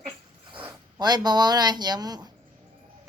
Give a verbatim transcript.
โอ้ยเบาๆหน่อยเดี๋ยว